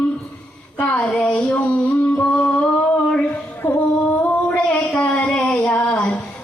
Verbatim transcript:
കരയുമ്പോൾ കൂടെ കരയാൻ